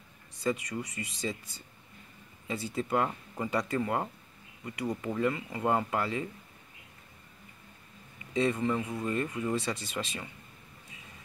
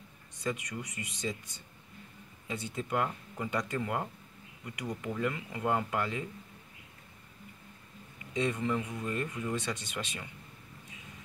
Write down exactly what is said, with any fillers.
sept jours sur sept. N'hésitez pas, contactez-moi pour tous vos problèmes, on va en parler et vous-même vous verrez, vous aurez satisfaction.